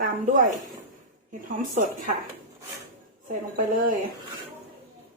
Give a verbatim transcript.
ตามด้วยเห็ดหอมสดค่ะใส่ลงไปเลย